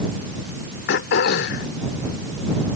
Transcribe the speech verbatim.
(no speech)